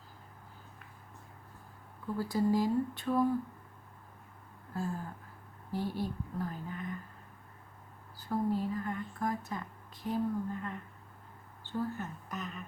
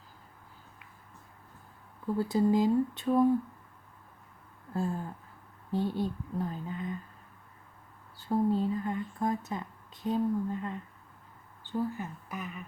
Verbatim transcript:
ครูจะเน้นช่วงเอ่อนี้อีกหน่อยนะคะช่วงนี้นะคะก็จะเข้มนะคะช่วงหางตา